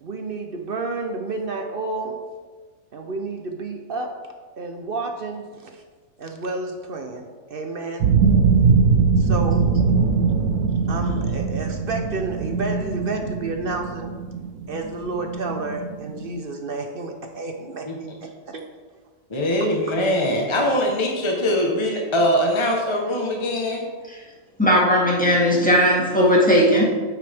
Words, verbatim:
We need to burn the midnight oil, and we need to be up and watching as well as praying. Amen. So I'm expecting Evangelist Yvette to be announcing as the Lord tell her in Jesus' name. Amen. Amen. I want Anisha to re uh, announce her room again. My room again is Giants Overtaken.